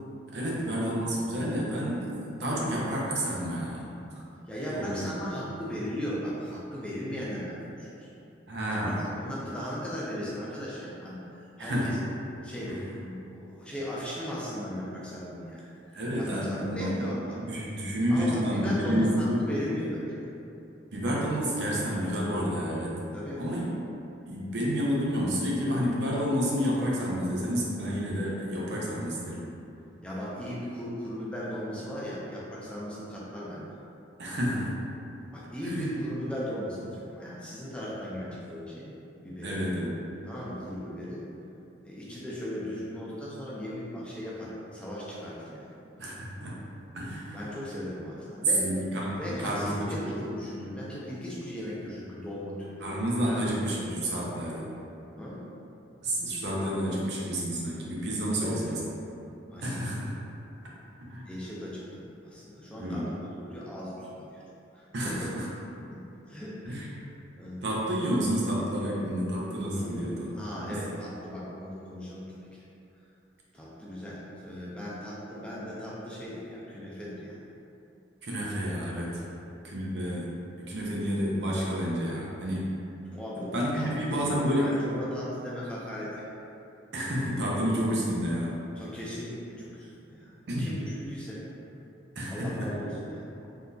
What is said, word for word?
Evet, böyle olması güzel de ben daha çok yaprak kısarım galiba. Ya yaprak Böyle sarma hakkı veriliyor. Bak hakkı verilmeyenlerden konuşuyoruz. Yaprak ha. sarmanın hakkı daha ne kadar verirsin arkadaş yani. Hani herkes şey o şey aşığım aslında ben yaprak sarmanın yani. Evet, Yaprak sarma aslında vermiyorlar tabii. düş- düşününce Ama bak cidden biber böyle dolmasının bir hakkı verilmiyor bence. biber dolması gerçekten güzel bu arada ya, evet. Tabii. Ama benim yanımda bilmiyorum, sürekli hani biber dolması mı yaprak sarması deseniz ben yine de yaprak sarması derim. Ya bak iyi bir kuru kuru biber dolması var ya yaprak sarmasını katlar bence. Bak iyi bir kuru biber dolması olacak ama yani sizin taraftan gelecek böyle şey biberi. Evet, evet. Tamam mı? Kuru biberi. E, içi de şöyle düzgün olduktan sonra yemin bak şey yapar. Savaş çıkartır yani. Ben çok severim aslında. Ve, Sizin kar ve karnınız da çok, kesinlikle katılıyorum. Ben çok ilginç bir yemektir çünkü dolma türü. karnınız da acıkmış şu saatlerde. Ha? Siz şu saatlerde acıkmış mısınız sanki? Bir pizza mı söyleseniz? Aynen. Değişik acıktım aslında. Şu an karnım Hmm. doyunca ağzım sulanıyor. Evet. Tatlı yiyor musunuz, tatlılar hakkında? Tatlı nasıl diyor tatlı? Ha evet tatlı bak onu da konuşalım tabii ki. Tatlı güzel. Ee, ben tatlı ben de tatlı şeydir ya künefedir yani. Künefe ya, evet. Künefe. Künefenin yeri başka bence ya. Hani Abi ben bir bazen böyle bence ona tatlı demek hakaret ya. tatlının çok üstünde ya. Çok kesinlikle çok üstünde ya. Kim düşündüyse Allah razı olsun yani.